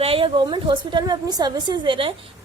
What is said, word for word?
या government hospital में अपनी सर्विसेज दे रहा है,